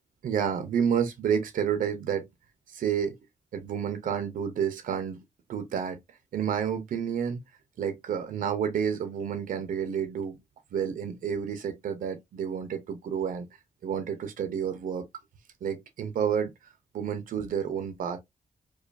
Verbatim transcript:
Yeah, we must break stereotypes that say that women can't do this, can't do that. In my opinion, like uh, nowadays, a woman can really do well in every sector that they wanted to grow and they wanted to study or work. Like empowered women choose their own path.